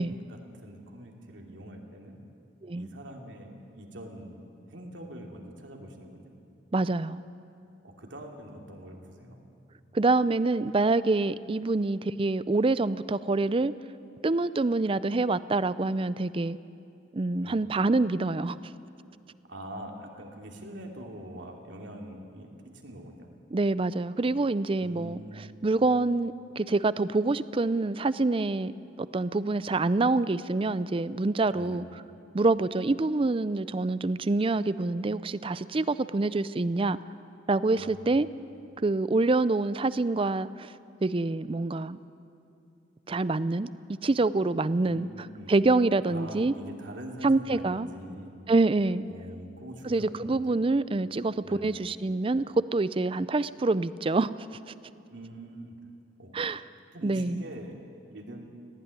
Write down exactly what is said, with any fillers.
네. 같은 커뮤니티를 이용할 때는 이 네. 사람의 이전 행적을 먼저 찾아보시는군요. 맞아요. 어 그다음엔 어떤 걸 보세요? 그다음에는 만약에 이분이 되게 오래전부터 거래를 뜨문뜨문이라도 해 왔다라고 하면 되게 음 한 네. 반은 믿어요. 아 약간 그게 신뢰도와 영향이 끼치는 거군요. 네 맞아요. 그리고 인제 뭐 음. 물건 이렇게 제가 더 보고 싶은 사진의 어떤 부분에서 잘 안 나온 게 있으면 인제 문자로 네네. 물어보죠. "이 부분을 저는 좀 중요하게 보는데 혹시 다시 찍어서 보내줄 수 있냐?"라고 했을 때 아. 그 올려놓은 사진과 되게 뭔가 잘 맞는 이치적으로 맞는 음음. 아 배경이라든지 이게 다른 상태가 사진이라든지 예예. 예 그거 그래서 이제 그 중요하겠네요. 부분을 예 찍어서 네. 보내주시면 그것도 이제 한 팔십 프로 믿죠. 음. 어 좀 네. 중에 예를